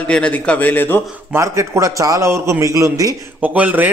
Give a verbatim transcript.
అనేది ఇంకా వేయలేదు. మార్కెట్ కూడా చాలా వరకు మిగిలింది. ఒకవేళ రేట్